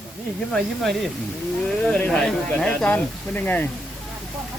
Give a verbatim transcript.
นี่ยิ้มหน่อยยิ้มหน่อยดิเออได้ถ่ายรูปกันไหนจันเป็นยังไง